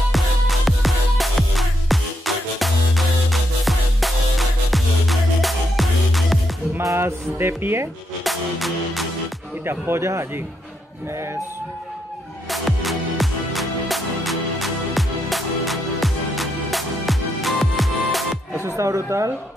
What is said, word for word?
Más de pie y te apoyas allí. Eso. Eso está brutal.